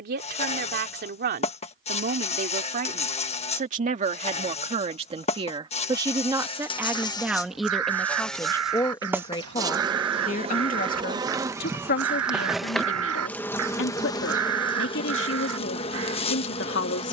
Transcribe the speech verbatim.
yet turn their backs and run, the moment they were frightened. Such never had more courage than fear. But she did not set Agnes down either in the cottage or in the great hall. There undressed her, took from her hand a knitting needle, and put her, naked as she was whole, into the hollow